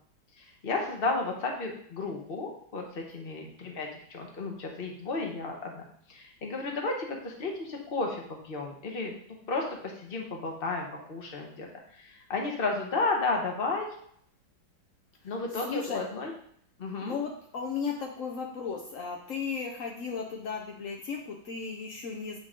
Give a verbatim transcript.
Я создала в "Ватсапе" группу вот с этими тремя девчонками, ну, получается, их двое, я одна. И говорю: "Давайте как-то встретимся, кофе попьем или, ну, просто посидим, поболтаем, покушаем где-то". Они сразу: "Да, да, давай". Но в итоге у Слушай, одной ну Мгм. вот, а у меня такой вопрос. А ты ходила туда, в библиотеку, ты еще не